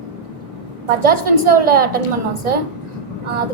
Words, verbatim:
பஜாஜ் ஃபின்ஸில் உள்ள அட்டன் பண்ணோம் சார். அது